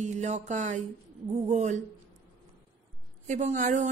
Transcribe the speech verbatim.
লকাই, Google এবং আরও